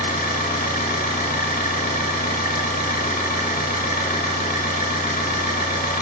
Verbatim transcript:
(no speech)